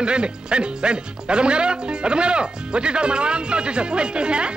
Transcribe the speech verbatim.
రండి రండి రండి రథమ్మ గారు రథమ్మ గారు వచ్చేసారు మన వాళ్ళంతా వచ్చేసారు వచ్చేసారా